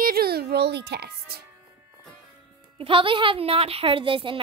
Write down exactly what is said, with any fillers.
Here to the Rolly test. You probably have not heard this in my